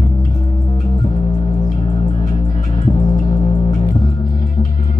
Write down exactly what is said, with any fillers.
(no speech)